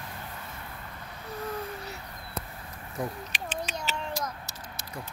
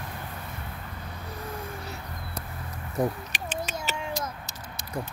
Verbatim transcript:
Go.